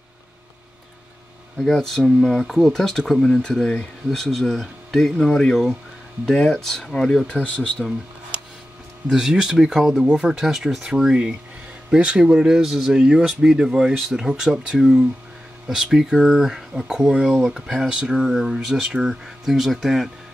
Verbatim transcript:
I got some uh, cool test equipment in today. This is a Dayton Audio D A T S audio test system. This used to be called the Woofer Tester three. Basically what it is is a U S B device that hooks up to a speaker, a coil, a capacitor, a resistor, things like that.